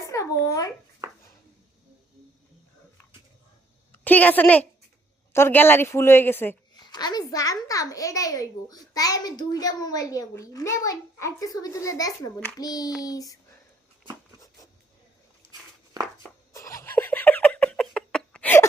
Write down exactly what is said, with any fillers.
না বল ঠিক আছে নে তোর গ্যালারি ফুল হয়ে গেছে আমি জানতাম এটাই হইব তাই আমি দুইটা মোবাইল দিয়ে করি নে বোন একটা ছবি তুলে দেস না বোন প্লিজ